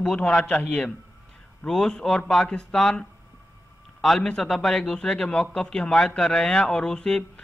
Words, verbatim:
मजबूत होना चाहिए। रूस और पाकिस्तान आलमी सतह पर एक दूसरे के मौक़िफ़ की हमायत कर रहे हैं और रूसी